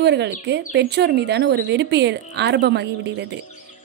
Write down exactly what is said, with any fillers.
சிறுவர்களுக்கு பெற்றோர் மீதான ஒரு வெறுப்பு ஆரம்பமாகி விடுகிறது.